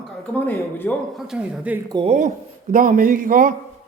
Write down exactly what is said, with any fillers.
깔끔하네요. 그죠? 확장이 다 돼 있고. 그 다음에 여기가